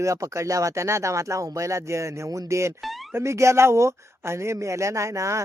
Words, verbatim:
पकडल्या होत्या ना, आता म्हटला मुंबईला नेऊन देन. तर मी गेला हो आणि मेल्या नाही ना